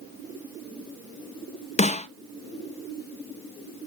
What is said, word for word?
(no speech)